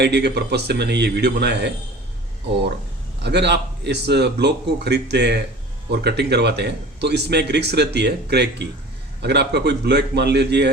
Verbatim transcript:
Idea के purpose से मैंने ये वीडियो बनाया है। और अगर आप इस ब्लॉक को खरीदते हैं और कटिंग करवाते हैं तो इसमें एक रिस्क रहती है क्रैक की। अगर आपका कोई ब्लॉक मान लीजिए